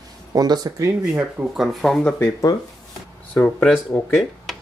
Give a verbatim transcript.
On the screen we have to confirm the paper, so press OK.